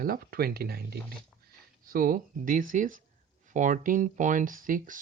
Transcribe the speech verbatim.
of twenty-nine degree. So this is fourteen point six